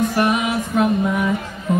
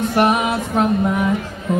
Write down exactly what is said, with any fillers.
far from my home.